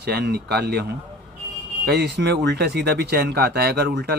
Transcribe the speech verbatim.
चैन निकाल लिया हूँ। गाइस इसमें उल्टा सीधा भी चैन का आता है, अगर उल्टा